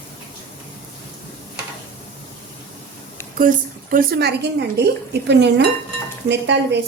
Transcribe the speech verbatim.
పులుసు పులుసు మరిగిందండి. ఇప్పుడు నేను నెత్తాలు వేసి